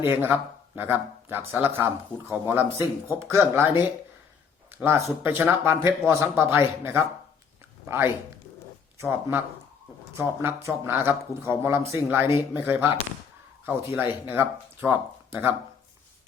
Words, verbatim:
เองนะครับนะครับจากสารคามขุดเขาหมอลำซิ่งครบเครื่องรายนี้ล่าสุดไปชนะปานเพชรวอสังประภัยนะครับไปชอบมักชอบนักชอบหนาครับขุดเขาหมอลำซิ่งรายนี้ไม่เคยพลาดเข้าทีไรนะครับชอบนะครับ